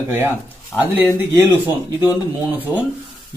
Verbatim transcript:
இல்லையா, அதுல இருந்து ஏழு சோன், இது வந்து மூணு சோன்,